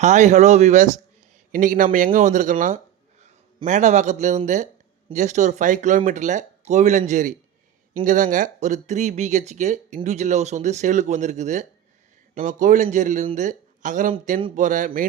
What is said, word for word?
Hi hello viewers, இன்றைக்கி நம்ம எங்கே வந்திருக்கோன்னா மேடவாக்கத்துலேருந்து ஜஸ்ட் ஒரு ஃபைவ் கிலோமீட்டரில் கோவிலஞ்சேரி இங்கே தாங்க ஒரு த்ரீ பிஹெச்கே இண்டிவிஜுவல் ஹவுஸ் வந்து சேலுக்கு வந்திருக்குது. நம்ம கோவிலஞ்சேரியிலேருந்து அகரம் தென் போகிற மெயின்